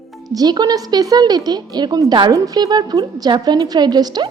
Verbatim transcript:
যে কোনো স্পেশাল ডেতে এরকম দারুণ ফ্লেভারফুল জাফরানি ফ্রাইড রাইসটা